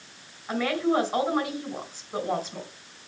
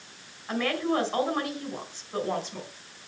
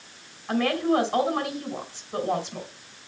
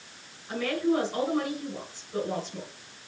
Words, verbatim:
A man who has all the money he wants, but wants more.